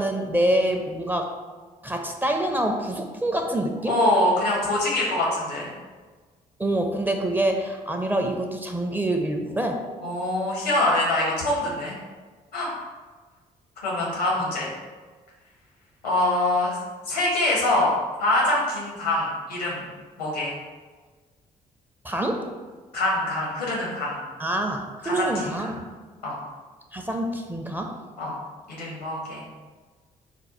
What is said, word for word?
내 뭔가 같이 딸려나온 부속품 같은 느낌? 어, 그냥 조직일 것 같은데. 어, 근데 그게 아니라 이것도 장기유익 일부래. 어, 희한하네. 나 이거 처음 듣네. 그러면 다음 문제. 어, 세계에서 가장 긴 강 이름 뭐게? 방? 강, 강, 흐르는 강. 아, 가장 긴 강. 어. 가장 긴 강? 어, 이름이 뭐게?